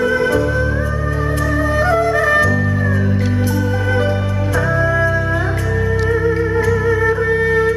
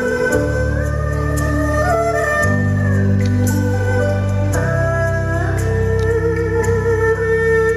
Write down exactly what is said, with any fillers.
(no speech)